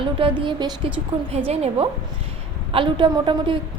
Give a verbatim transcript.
আলুটা দিয়ে বেশ কিছুক্ষণ ভেজে নেব। আলুটা মোটামুটি